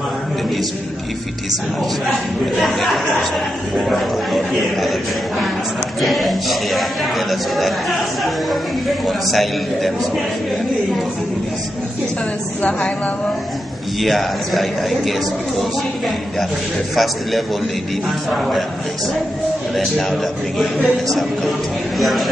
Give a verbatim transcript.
the dispute, if it is much, then more other people can share together so that they reconcile themselves. So this is a high level? Yeah, I, I guess because the, the first level they did it from their place, and then now they're bringing in the sub-county.